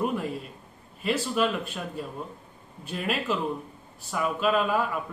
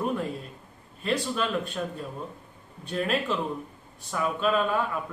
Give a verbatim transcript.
करू नये हे सुद्धा लक्षात घ्यावं, जेणेकरून सावकाराला आपल्या